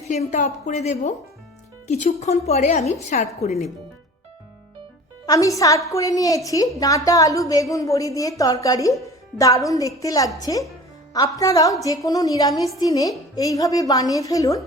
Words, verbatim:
ফ্লেমটা অফ করে দেব। কিছুক্ষণ পরে আমি সার্ভ করে নেব। আমি সার্ভ করে নিয়েছি ডাঁটা আলু বেগুন বড়ি দিয়ে তরকারি। দারুণ দেখতে লাগছে। আপনারাও যে কোনো নিরামিষ দিনে এইভাবে বানিয়ে ফেলুন।